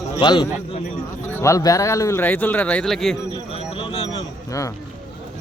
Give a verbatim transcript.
వాళ్ళు వాళ్ళు బేరగాళ్ళు వీళ్ళు రైతులు రైతులకి